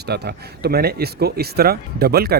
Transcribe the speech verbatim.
था। तो मैंने इसको इस तरह डबल कर